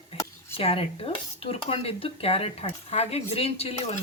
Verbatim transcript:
carrot ತುರ್ಕೊಂಡಿದ್ದು carrot ಹಾಕಿ ಹಾಗೆ green chilli ಒಂದು